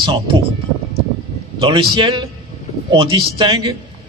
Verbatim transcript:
Sans pourpre. Dans le ciel, on distingue